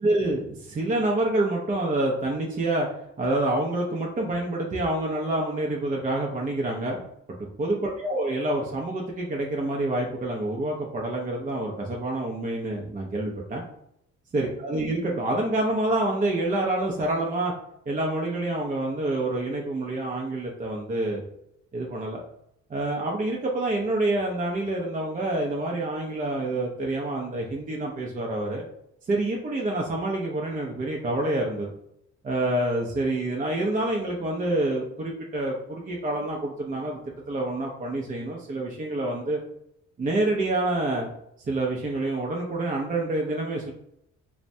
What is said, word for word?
வந்து சில நபர்கள் மட்டும் அத தன்னிச்சையா, அதாவது அவங்களுக்கு மட்டும் பயன்படுத்தி அவங்க நல்லா முன்னேறிப்பதற்காக பண்ணிக்கிறாங்க. பட் பொதுப்படையா ஒரு எல்லா ஒரு சமூகத்துக்கே கிடைக்கிற மாரி வாய்ப்புகள் அங்க உருவாக்கப்படலங்கிறது தான் ஒரு கசப்பான உண்மைன்னு நான் கேள்விப்பட்டேன். சரி, அது இருக்கட்டும். அதன் காரணமா தான் வந்து எல்லாராலும் சரளமா எல்லா மொழிகளையும் அவங்க வந்து ஒரு இணைப்பு மொழியா ஆங்கிலத்த வந்து இது பண்ணல. அ அப்படி இருக்கப்ப தான் என்னுடைய அந்த அணியில இருந்தவங்க இந்த மாரி ஆங்கிலம் இது தெரியாம அந்த ஹிந்தி தான் பேசுவாரு அவரு. சரி, எப்படி இத நான் சமாளிக்க போறேன்னு எனக்கு பெரிய கவலையா இருந்தது. அ சரி, நான் இருந்தாலும் எங்களுக்கு வந்து குறிப்பிட்ட குறுகிய காலம் தான் குடுத்திருந்தாங்க. அந்த திட்டத்தில ஒண்ணா பண்ணி செய்யணும். சில விஷயங்கள வந்து நேரடியான சில விஷயங்களையும் உடனுக்குடன் அன்றன்றைய தினமே